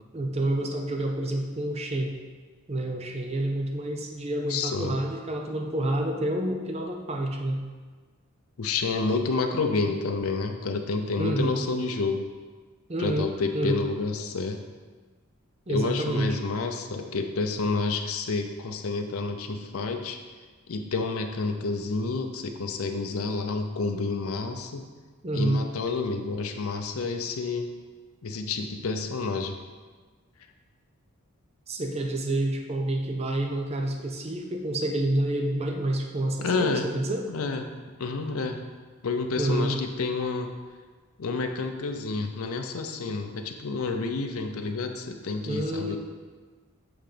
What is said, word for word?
Então eu gostava de jogar, por exemplo, com o Shen, né? O Shen, ele é muito mais de aguentar Sim. porrada e ficar lá tomando porrada até o final da fight, né? O Shen é muito macrogame também, né? O cara tem que ter muita Uhum, noção de jogo pra dar o uhum, T P no uhum, lugar certo. Eu acho mais exatamente. massa aquele personagem que você consegue entrar no teamfight e tem uma mecânicazinha que você consegue usar lá, um combo em massa e Uhum. matar o inimigo. Eu acho massa esse, esse tipo de personagem. Você quer dizer, tipo, alguém que vai num cara específico e consegue eliminar ele mais mais com um assassino, você quer dizer? É, é, uhum, é. Foi um personagem Uhum, que tem uma, uma mecânicazinha, não é nem assassino, é tipo uma Riven, tá ligado? Você tem que saber uhum.